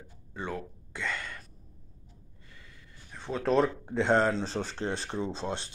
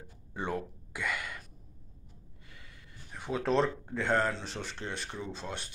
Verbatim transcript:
locket. Jag får torka det här nu, så ska jag skruva fast